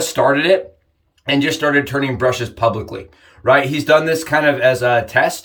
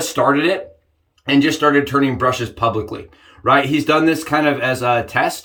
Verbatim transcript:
started it and just started turning brushes publicly, right? He's done this kind of as a test.